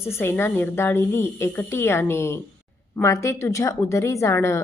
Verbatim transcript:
सैना निर्दाळिली एकटी याने. माते तुझ्या उदरी जाण